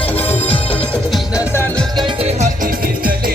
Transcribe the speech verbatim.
(no speech)